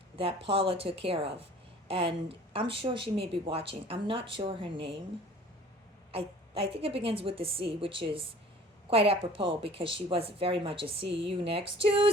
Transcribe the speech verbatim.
that Paula took care of. And I'm sure she may be watching. I'm not sure her name. I, I think it begins with the C, which is quite apropos because she was very much a see you next Tuesday.